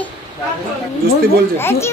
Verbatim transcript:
दोस्ती बोल जा।